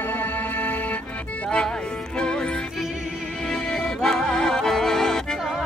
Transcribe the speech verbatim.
(no speech)